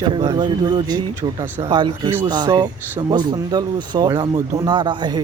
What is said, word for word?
छोटासा पालखी उत्सव व संदल उत्सव होणार आहे।